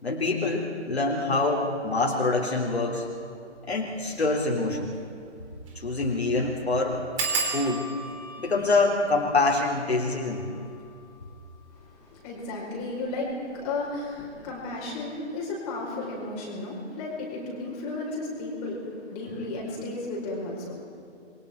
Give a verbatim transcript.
When people learn how mass production works and stirs emotion, choosing vegan for food becomes a compassion decision. Exactly. You like uh, compassion is a powerful emotion, no? Like it, it influences people deeply and stays with them also.